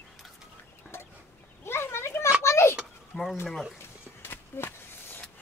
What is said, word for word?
Gila, mana ke mak ni? Mak ni mak.